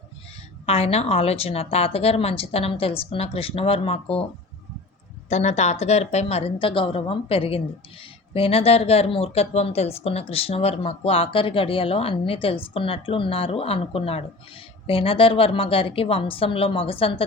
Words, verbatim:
ఆయన ఆలోచన. తాతగారి మంచితనం తెలుసుకున్న కృష్ణవర్మకు తన తాతగారిపై మరింత గౌరవం పెరిగింది. వేణుధర్ గారి మూర్ఖత్వం తెలుసుకున్న కృష్ణవర్మకు ఆఖరి గడియలో అన్నీ తెలుసుకున్నట్లు ఉన్నారు అనుకున్నాడు. వేణుధర్ వర్మ గారికి వంశంలో మగసంత